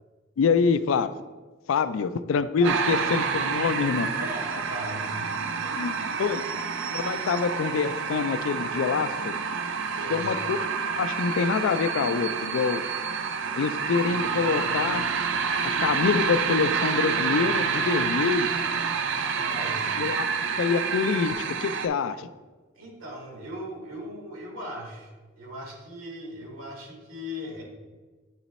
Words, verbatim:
E aí, Flávio? Fábio, tranquilo, esquecendo seu nome, irmão. Ô, quando nós estava conversando naquele dia lá, só, tem uma coisa, acho que não tem nada a ver com a outra. Igual eles querendo colocar a camisa da seleção brasileira de vermelho. Eu acho que isso aí é política. O que, que você acha? Então, eu, eu, eu acho. Eu acho que, eu acho que